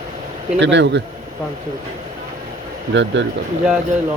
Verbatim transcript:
ਕਿੰਨੇ ਹੋ ਗਏ? ਪੰਜ ਸੌ ਰੁਪਏ। ਜੈ ਜੈ ਕਰ ਜੈ ਜੈ।